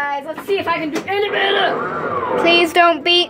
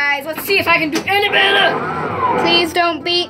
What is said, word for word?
Guys, let's see if I can do any better. Please don't beat